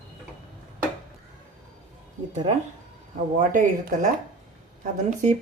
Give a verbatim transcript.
ಈ ಥರ ಆ ವಾಟೆ ಇರುತ್ತಲ್ಲ ಅದನ್ನು ಸೀಪ್